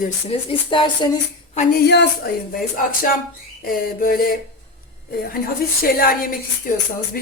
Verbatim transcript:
yapabilirsiniz. İsterseniz hani yaz ayındayız, akşam e, böyle e, hani hafif şeyler yemek istiyorsanız, bir